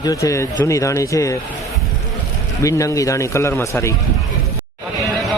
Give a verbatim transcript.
जो છે જૂની ધાણી છે બિનનંગી ધાણી કલરમાં સારી।